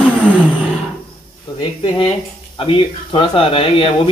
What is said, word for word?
तो देखते हैं, अभी थोड़ा सा रह गया वो भी